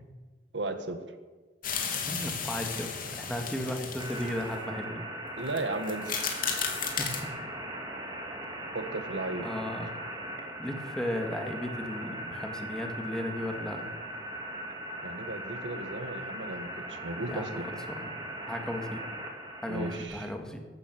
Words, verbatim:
واحد صفر. واحد صفر. احنا هنسيب الواحد صفر دي كده حبة حلوين. لا يا عم انت فكر في اللعيبة. اه ليك في لعيبة الخمسينيات والليلة دي ولا لا؟ يعني ده دي كده بالزمن يا عم، انا ما كنتش موجود يا عم اصلا. خلصانة. حاجة بسيطة حاجة بسيطة ماشي حاجة بسيطة